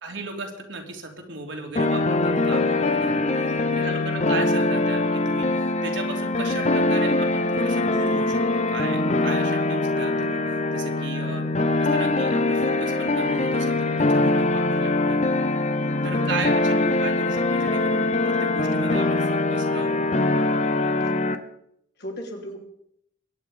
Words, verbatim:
काही लोकं असतात ना, की सतत मोबाईल वगैरे वापरतात कामं वगैरे घरात. तर ह्या लोकांना काय सल्ला द्याल, की तुम्ही त्याच्यापासून कशाप्रकारे आपण थोडंसं दूर होऊ शकतो? काय काय अशा टिप्स द्याल तुम्ही? जसं की अ, असतं ना, की आपलं फोकस पण कमी होतं सतत त्याच्यामुळे वापरल्यामुळे. तर काय असे तुम्ही उपाय करू शकतो जेणेकरून प्रत्येक गोष्टीमध्ये आपण फोकस राहू? छोटे-छोटे